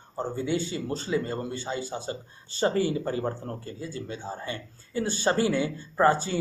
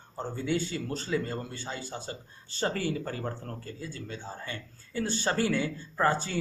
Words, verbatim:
और विदेशी मुस्लिम एवं ईसाई शासक सभी इन परिवर्तनों के लिए जिम्मेदार हैं। इन सभी ने प्राचीन